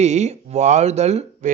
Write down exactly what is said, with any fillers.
வாழ்தல் வேண்டும்.